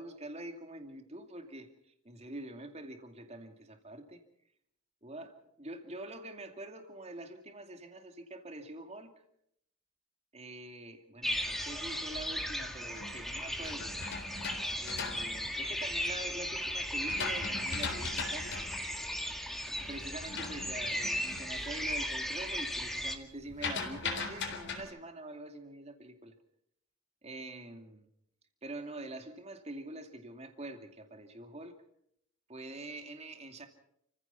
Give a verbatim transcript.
buscarlo ahí como en YouTube, porque en serio yo me perdí completamente esa parte. Gua- Yo, yo lo que me acuerdo como de las últimas escenas así que apareció Hulk, eh, bueno, no sé si fue la última, pero que yo me acuerdo. Eh, creo que también la- las últimas películas, también las últimas casi, precisamente pues ya eh, mencionaste ahí lo del Hulk rojo y precisamente sí me la vi, pero hace como una semana o algo así me vi esa película. Em, pero no, de las últimas películas que yo me acuerde que apareció Hulk, fue de- en, en